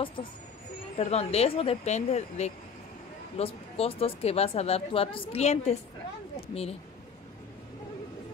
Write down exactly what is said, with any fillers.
costos. Perdón, de eso depende de los costos que vas a dar tú a tus clientes. Miren.